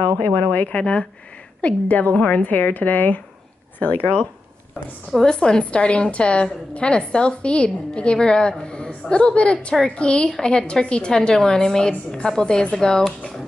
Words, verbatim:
Oh, it went away kind of like devil horns hair today. Silly girl. Well, this one's starting to kind of self-feed. I gave her a little bit of turkey. I had turkey tenderloin I made a couple days ago.